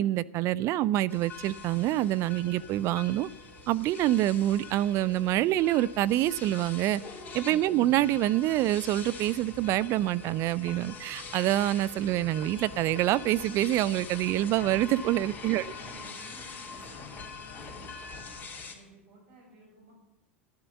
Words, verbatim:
இந்த கலர்ல அம்மா இது வச்சிருக்காங்க. அத நாங்க இங்க போய் வாங்குனோம். அப்படின்னு அந்த மொழி அவங்க அந்த மழலையில ஒரு கதையே சொல்லுவாங்க. எப்பயுமே முன்னாடி வந்து சொல்ற பேசுறதுக்கு பயப்பட மாட்டாங்க அப்படின்னுவாங்க. அதான் நான் சொல்லுவேன், "நாங்க வீட்ல கதைகளா பேசி பேசி அவங்களுக்கு அது இயல்பா வருது போல இருக்கு."